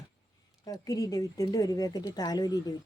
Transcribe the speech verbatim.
കക്കിരിൻ്റെ വിത്തുണ്ട്, ഒരു പാക്കറ്റ് താലോലിൻ്റെ വിത്തുണ്ട്.